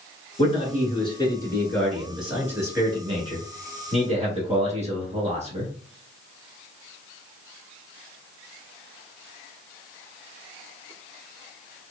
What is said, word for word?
Would not he who is fitted to be a guardian, besides the spirit of nature, need to have the qualities of a philosopher?